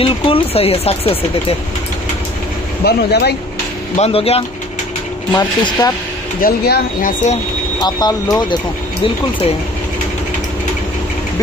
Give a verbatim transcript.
बिल्कुल सही है, सक्सेस है। देखिए बंद हो जा भाई, बंद हो गया। मल्टी स्टार्ट जल गया, यहाँ से आप लो, देखो बिल्कुल सही है।